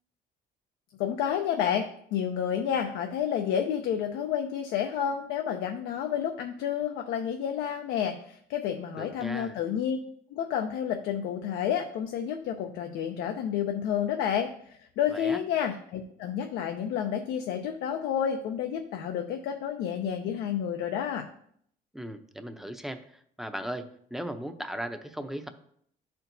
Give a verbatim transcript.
Cũng có nha bạn, nhiều người nha, họ thấy là dễ duy trì được thói quen chia sẻ hơn nếu mà gắn nó với lúc ăn trưa hoặc là nghỉ giải lao nè. Cái việc mà hỏi Được thăm nhau nha. tự nhiên, không có cần theo lịch trình cụ thể á, cũng sẽ giúp cho cuộc trò chuyện trở thành điều bình thường đó bạn. Đôi Vậy khi á? nha, bạn chỉ cần nhắc lại những lần đã chia sẻ trước đó thôi, cũng đã giúp tạo được cái kết nối nhẹ nhàng giữa hai người rồi đó. Ừm, để mình thử xem. Mà bạn ơi, nếu mà muốn tạo ra được cái không khí thật